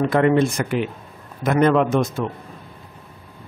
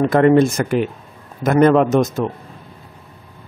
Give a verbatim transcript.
जानकारी मिल सके। धन्यवाद दोस्तों।